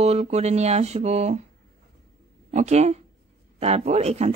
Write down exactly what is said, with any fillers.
গোল করে নিয়ে আসবো। ওকে, তারপর এখান